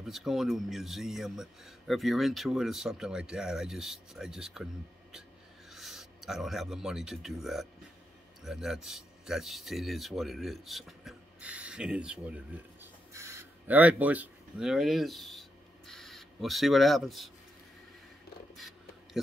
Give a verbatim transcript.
If it's going to a museum, or if you're into it or something like that, I just, I just couldn't, I don't have the money to do that. And that's, that's, it is what it is. It is what it is. All right, boys, there it is. We'll see what happens.